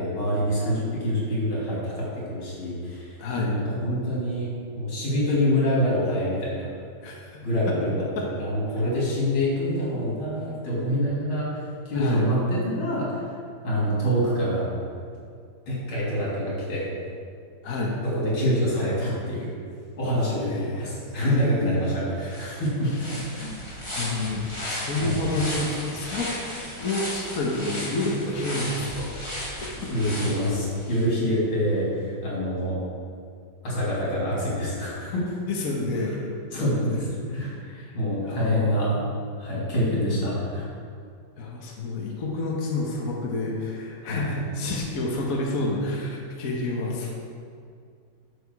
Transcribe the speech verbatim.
周りにさんじゅっぴき、よんじゅっぴぐらい、はい、かかってくるし、で、はい。なんかほんとに、もう死人に群がるハエみたいなぐらいの量だったんで、あ、もうこれで死んでいくんだろうなって思いながら、救助をはい。待ってたら、あの、遠くからでっかいトラックが来て、はい。そこで救助されたっていうお話を覚えてます。長くなりましたが。あの、その場合、そのスタッフの人たちは夜とか冷えるんですか？夜冷えます。夜冷えて、あの、朝方から暑いです。ですよね。そうなんです。もう大変な、ああ。はい、経験でした。いや、その異国の地の砂漠で、はい。知識を悟りそうな経験は、す